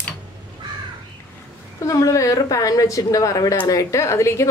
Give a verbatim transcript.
നമ്മൾ വേറൊരു പാൻ വെച്ചിട്ടുണ്ട് വറവിടാനായിട്ട്. അതിലേക്ക്